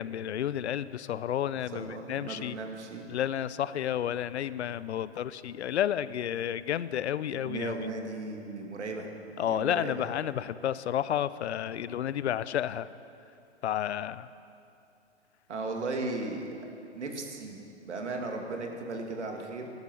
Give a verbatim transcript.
عيون القلب سهرانة ما سهران ما بتنامش، بتنامش. لا أنا صاحية ولا نايمة ما باقدرش لا، لأ ج جامدة أوي، اللي أوي، هي أوي. الأغنية دي مرعبة، آه، لأ أنا ب مرعبة. أنا باحبها الصراحة، فالأغنية دي باعشقها. ف أنا والله نِفْسي بأمانة ربنا يكتبها لي كده على خير.